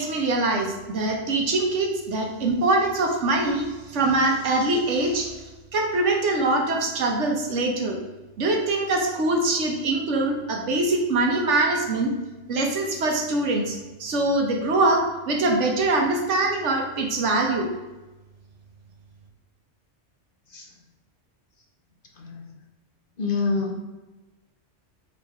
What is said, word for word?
me realize that teaching kids the importance of money from an early age can prevent a lot of struggles later. Do you think a schools should include a basic money management lessons for students so they grow up with a better understanding of its value? Yeah.